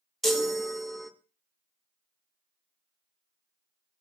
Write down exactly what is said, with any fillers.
(no speech)